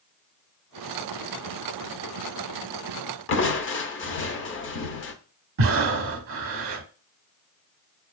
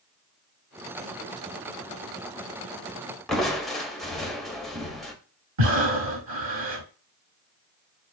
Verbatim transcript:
(no speech)